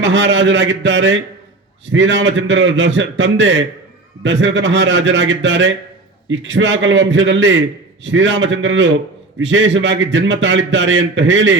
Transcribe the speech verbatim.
ಮಹಾರಾಜರಾಗಿದ್ದಾರೆ. ಶ್ರೀರಾಮಚಂದ್ರರ ದಶ ತಂದೆ ದಶರಥ ಮಹಾರಾಜರಾಗಿದ್ದಾರೆ. ಇಕ್ಷ್ವಾಕುಲ ವಂಶದಲ್ಲಿ ಶ್ರೀರಾಮಚಂದ್ರರು ವಿಶೇಷವಾಗಿ ಜನ್ಮ ತಾಳಿದ್ದಾರೆ ಅಂತ ಹೇಳಿ